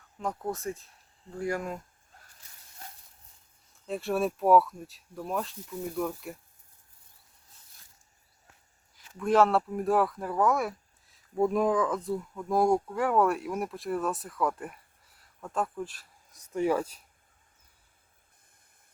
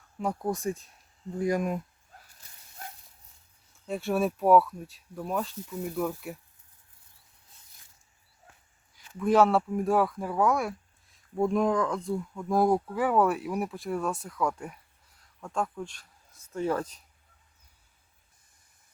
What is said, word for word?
накосить бур'яну. Як же вони пахнуть, домашні помідорки. Бур'ян на помідорах не рвали, бо одного разу, одного року вирвали і вони почали засихати. А так хоч стоять.